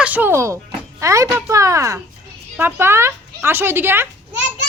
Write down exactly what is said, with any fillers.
আসো এই পাপা পাপা আসো এদিকে